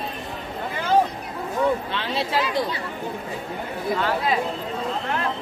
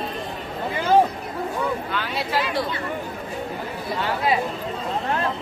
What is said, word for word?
आगे चल तू आगे